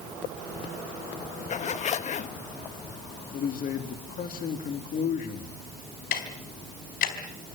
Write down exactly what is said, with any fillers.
It is a depressing conclusion.